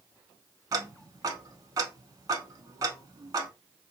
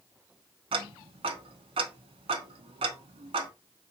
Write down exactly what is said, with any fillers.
(no speech)